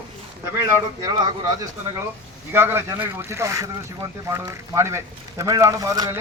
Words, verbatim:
ತಮಿಳುನಾಡು, ಕೇರಳ ಹಾಗೂ ರಾಜಸ್ಥಾನಗಳು ಈಗಾಗಲೇ ಜನರಿಗೆ ಉಚಿತ ಔಷಧಿಗಳು ಸಿಗುವಂತೆ ಮಾಡಿವೆ. ತಮಿಳುನಾಡು ಮಾದರಿಯಲ್ಲಿ